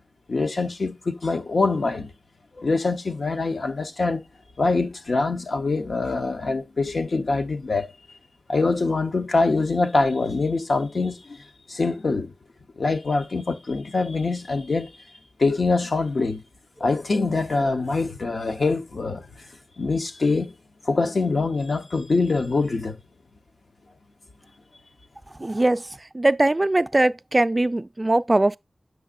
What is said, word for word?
relationship with my own mind, relationship where I understand why it runs away uh, and patiently guide it back. I also want to try using a timer, maybe something simple like working for twenty-five minutes and then taking a short break. I think that uh, might uh, help uh, me stay focusing long enough to build a good rhythm. Yes, the timer method can be m- more powerful